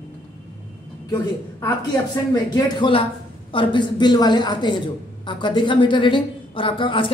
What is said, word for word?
क्योंकि आपकी एब्सेंट में गेट खोला और बिल वाले आते हैं, जो आपका देखा मीटर रीडिंग और आपका आज